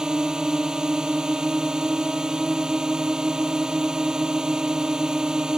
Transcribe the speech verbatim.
(no speech)